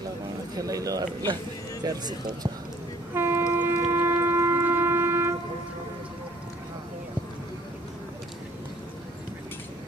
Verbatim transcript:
Laman lah versi itu.